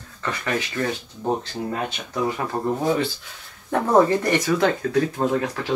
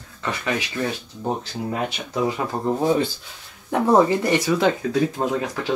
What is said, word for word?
kažką iškviesti boksinį mečą. Ta prasme pagalvojus, nebloga idėja, įsivaizduok, daryti man tokias pačias